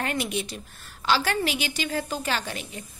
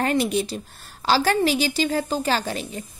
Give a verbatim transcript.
है नेगेटिव। अगर नेगेटिव है तो क्या करेंगे,